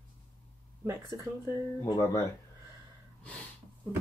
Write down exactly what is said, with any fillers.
Mexican food. What about mine?